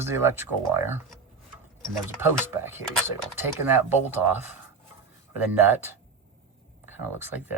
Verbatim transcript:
the electrical wire, and there's a post back here. So you've taken that bolt off, or the nut, kind of looks like this.